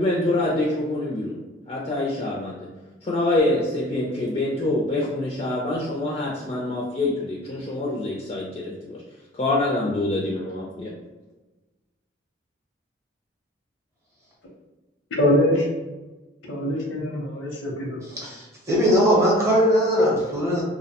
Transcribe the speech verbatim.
بنتو را دکو کنیم بیرون. حتی ای شهرونده. چون آقای سپی که بنتو بخونه شهروند شما حتما مافیایی تو دک، چون شما روز یک سایت گرفتی باش. کار ندارم دو دادی به مافیا. چالش چالش میدم به آقای سپی. ببین آقا من کاری ندارم.